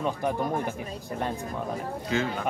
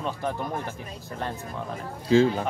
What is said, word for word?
Unohtaa, että on muitakin se länsimaalainen. Kyllä.